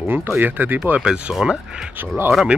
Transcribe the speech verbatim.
Punto. Y este tipo de personas son ahora mismo